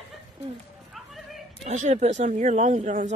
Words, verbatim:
I should have put some of your long johns on.